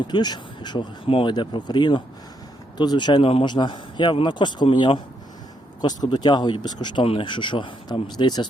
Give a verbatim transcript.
Ключ, якщо мова йде про Україну, тут, звичайно, можна... Я на костку міняв. Костку дотягують безкоштовно, якщо що. Там, здається,